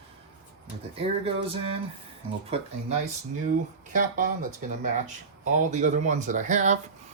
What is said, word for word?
where the air goes in, and we'll put a nice new cap on that's going to match all the other ones that I have.